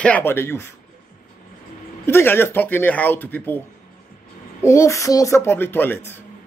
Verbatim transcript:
care about the youth. You think I just talk anyhow to people who force a public toilet?